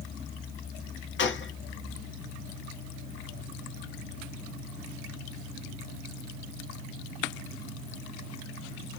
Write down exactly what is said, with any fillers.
(no speech)